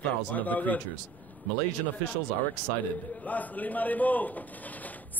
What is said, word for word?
thousand of the creatures. Malaysian officials are excited.